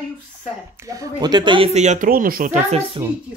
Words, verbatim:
все. Я вот это, если я трону что-то, це все.